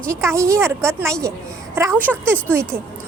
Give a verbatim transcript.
जी काहीही हरकत नाही आहे, राहू शकतेस तू इथे.